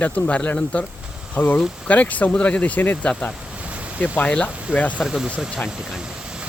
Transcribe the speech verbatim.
त्यातून भरल्यानंतर हळूहळू करेक्ट समुद्राच्या दिशेनेच जातात. ते पाहायला वेळासारखं दुसरं छान ठिकाण.